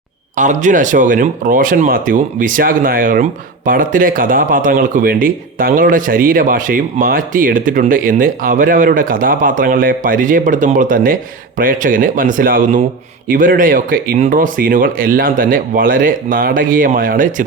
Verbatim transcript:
അർജുൻ അശോകനും റോഷൻ മാത്യുവും വിശാഖ് നായരും പടത്തിലെ കഥാപാത്രങ്ങൾക്കു വേണ്ടി തങ്ങളുടെ ശരീരഭാഷയും മാറ്റിയെടുത്തിട്ടുണ്ട് എന്ന് അവരവരുടെ കഥാപാത്രങ്ങളെ പരിചയപ്പെടുത്തുമ്പോൾ തന്നെ പ്രേക്ഷകന് മനസ്സിലാകുന്നു. ഇവരുടെയൊക്കെ ഇൻട്രോ സീനുകൾ എല്ലാം തന്നെ വളരെ നാടകീയമായാണ്